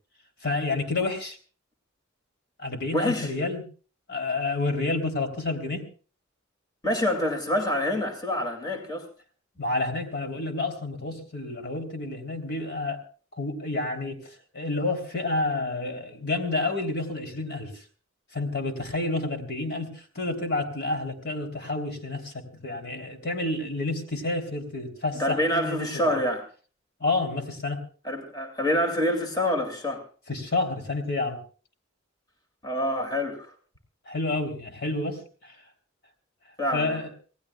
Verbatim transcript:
فيعني كده وحش. أربعين ألف وحش ريال آه، والريال ب تلتاشر جنيه. ماشي، ما انت ما تحسبهاش على هنا، احسبها على هناك يا اسطى. وعلى هناك، ما انا بقول لك بقى اصلا متوسط الرواتب اللي هناك بيبقى كو- يعني اللي هو في فئه جامده قوي اللي بياخد عشرين ألف. فانت بتخيل واخد أربعين ألف تقدر تبعت لاهلك، تقدر تحوش لنفسك، يعني تعمل اللي نفسك، تسافر ده تتفسح، تعمل أربعين ألف اللي في نفسك الشهر فيه. يعني؟ اه، ما في السنه. أربعين ألف ريال في السنة ولا في الشهر؟ في الشهر، سنه ايه يا عم؟ اه حلو. حلو قوي يعني، حلو بس. ف فعلا.